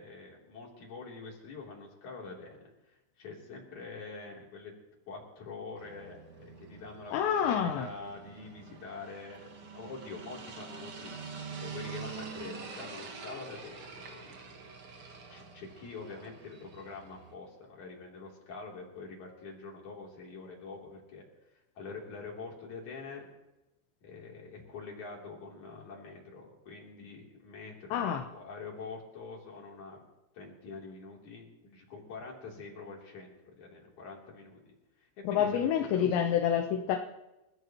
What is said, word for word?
E molti voli di questo tipo fanno scalo da Atene. C'è sempre quelle quattro ore eh, che ti danno la Ah, possibilità di visitare. Oddio, molti fanno così. E quelli che vanno a Creta fanno lo scalo ad Atene, quindi c- c'è chi ovviamente lo programma apposta, magari prende lo scalo per poi ripartire il giorno dopo, sei ore dopo, perché all'aer- l'aeroporto di Atene è, è collegato con la, la metro, quindi ah, metro, aeroporto sono una trentina di minuti, con quaranta sei proprio al centro di Atene, quaranta minuti. E quindi si sono già probabilmente dipende veloci. dalla città.